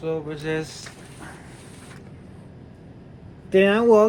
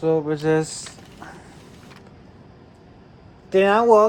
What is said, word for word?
So, this is tinawag